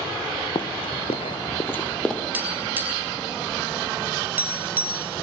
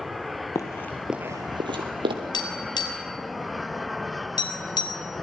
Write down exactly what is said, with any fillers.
(no speech)